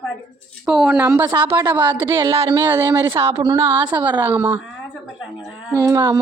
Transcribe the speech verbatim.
இப்போது நம்ம சாப்பாட்டை பார்த்துட்டு எல்லாருமே அதே மாதிரி சாப்பிட்ணுன்னு ஆசைப்பட்றாங்கம்மா. ஆசைப்பட்றாங்களா? ஆமாம்.